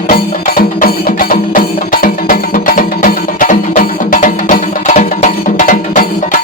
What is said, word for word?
(no speech)